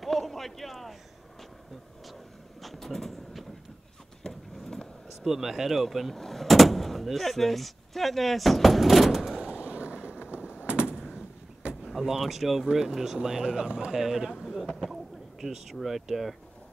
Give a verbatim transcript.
Oh my god! Split my head open on this Tetanus. thing. Tetanus! I launched over it and just landed on my head. Just right there.